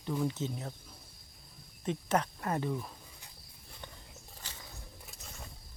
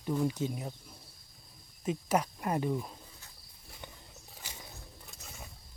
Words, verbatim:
ดูมันกินครับติ๊กตักน่าดู